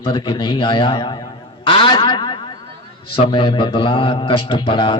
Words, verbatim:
करके नहीं आया। आज समय बदला, कष्ट पड़ा,